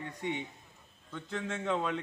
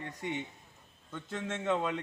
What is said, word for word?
చేసి స్వచ్ఛందంగా వాళ్ళకి